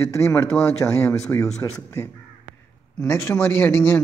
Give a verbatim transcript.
जितनी मरतबा चाहें हम इसको यूज़ कर सकते हैं। नेक्स्ट हमारी हेडिंग है